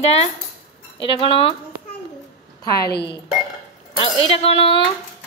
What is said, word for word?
एटा कौन थाली आ एटा कौन